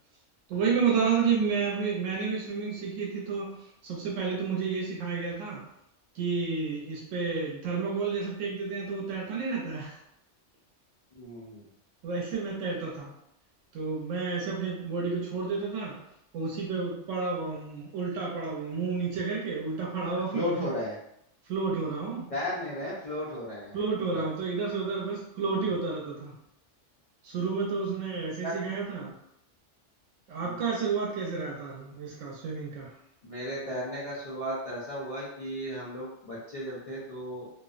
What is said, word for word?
तो वही मैं बता रहा था कि मैं भी मैंने भी स्विमिंग सीखी थी, तो सबसे पहले तो मुझे ये सिखाया गया था कि इस पे थर्माकोल जैसे फेंक देते हैं तो वो तैरता नहीं रहता है, वैसे मैं तैरता था। तो मैं ऐसे अपनी बॉडी को छोड़ देता था, और उसी पे पड़ा हुआ उल्टा पड़ा हुआ मुंह नीचे करके उल्टा पड़ा हुआ फ्लोट हो रहा है, फ्लोट हो रहा हूँ, तैर नहीं रहा है, फ्लोट हो रहा है, फ्लोट हो रहा हूँ, तो इधर से उधर बस फ्लोट ही होता रहता था। शुरू में तो उसने ऐसे ही सिखाया था। आपका शुरुआत कैसे रहा था इसका स्विमिंग का? मेरे तैरने का शुरुआत ऐसा हुआ कि हम लोग बच्चे जब थे तो